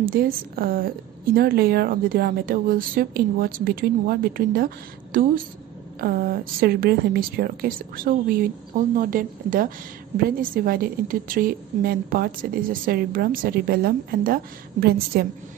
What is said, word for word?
this uh, inner layer of the dura mater will sweep inwards between what between the two uh, cerebral hemisphere. Okay, so, so we all know that the brain is divided into three main parts. It is the cerebrum, cerebellum, and the brainstem.